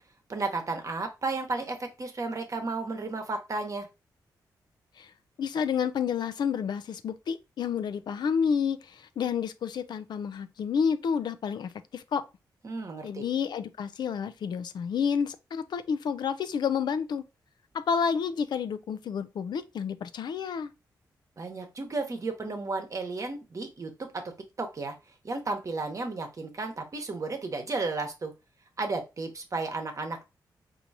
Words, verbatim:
Pendekatan apa yang paling efektif supaya mereka mau menerima faktanya? Bisa dengan penjelasan berbasis bukti yang mudah dipahami dan diskusi tanpa menghakimi itu udah paling efektif kok. Hmm, mengerti. Jadi edukasi lewat video sains atau infografis juga membantu. Apalagi jika didukung figur publik yang dipercaya. Banyak juga video penemuan alien di YouTube atau TikTok ya, yang tampilannya meyakinkan tapi sumbernya tidak jelas tuh. Ada tips supaya anak-anak